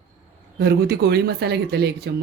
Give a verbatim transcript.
घरगुती कोळी मसाला घेतलेला एक चम्मच,